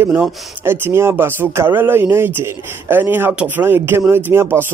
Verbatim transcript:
no etimi abaso Carelo United any Heart of Lion game no etimi abaso